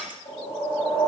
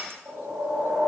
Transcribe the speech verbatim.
(no speech)